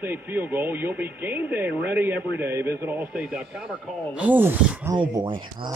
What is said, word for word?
Allstate field goal. You'll be game day ready every day. Visit allstate dot com or call. Oh, oh boy. Uh